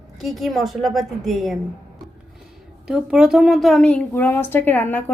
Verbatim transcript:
কি কি মশলাপাতি দিই আমি। তো প্রথমত আমি গুঁড়া মাছটাকে রান্না